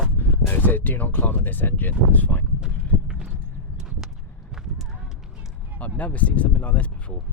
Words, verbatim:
No, it says do not climb on this engine. That's fine. I've never seen something like this before.